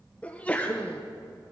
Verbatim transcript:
(no speech)